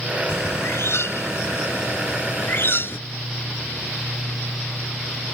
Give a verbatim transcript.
(no speech)